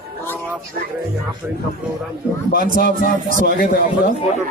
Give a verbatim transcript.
तो आप देख रहे हैं यहाँ पर इनका प्रोग्राम जो खान साहब साहब स्वागत है आपका।